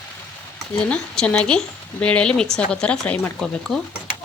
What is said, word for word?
ಇದನ್ನು ಚೆನ್ನಾಗಿ ಬೇಳೆಯಲ್ಲಿ ಮಿಕ್ಸ್ ಆಗೋ ಥರ ಫ್ರೈ ಮಾಡ್ಕೋಬೇಕು.